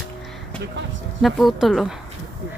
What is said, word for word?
Naputol oh.